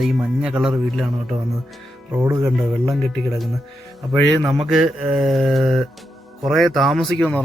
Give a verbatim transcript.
ഈ മഞ്ഞ കളർ വീട്ടിലാണ് കേട്ടോ വന്നത്. റോഡ് കണ്ടോ വെള്ളം കെട്ടി കിടക്കുന്നത്. അപ്പോഴേ നമുക്ക് കുറേ താമസിക്കുമെന്ന്